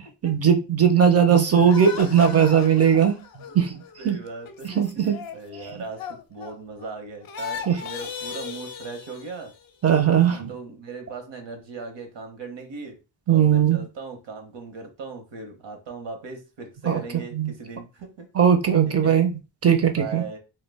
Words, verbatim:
जि, जितना ज्यादा सोओगे उतना पैसा मिलेगा। सही बात है। अरे यार आज तो बहुत मजा आ गया यार, मेरा पूरा मूड फ्रेश हो गया। हाँ हाँ। तो मेरे पास ना एनर्जी आ गया काम करने की। तो अब मैं हम्म। चलता हूँ, काम कुम करता हूँ, फिर आता हूँ वापस, फिर से ओके करेंगे किसी दिन। ओके ओके ठीक है। भाई। ठीक है ठीक है। बाय।